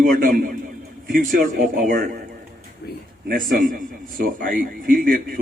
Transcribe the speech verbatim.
You are the future of our nation. So I feel that